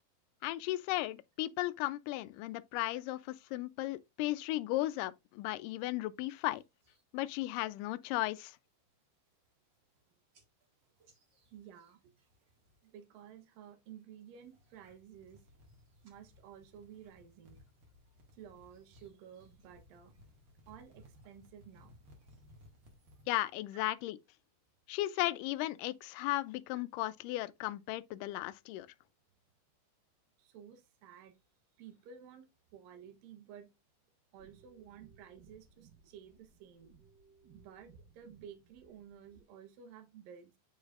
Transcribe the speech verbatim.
And she said people complain when the price of a simple pastry goes up by even rupee five. But she has no choice. Yeah, because her ingredient prices must also be rising. Flour, sugar, butter, all expensive now. Yeah, exactly. She said even eggs have become costlier compared to the last year. So sad. People want quality but also want prices to stay the same. But the bakery owners also have bills.